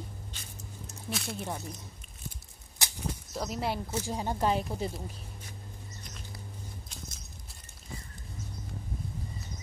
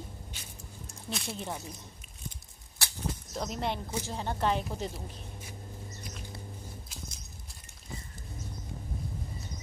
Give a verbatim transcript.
नीचे गिरा दी। तो अभी मैं इनको जो है ना गाय को दे दूंगी।